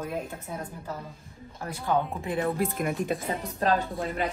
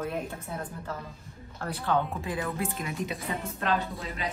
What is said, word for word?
Ja itak se razmetamo. A veš kao, ko perejo obiski na ti, tako se pospraviš, ko bojo vreč.